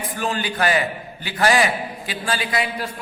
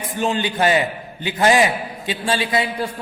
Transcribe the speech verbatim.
loan लिखा है लिखा है कितना लिखा है इंटरेस्ट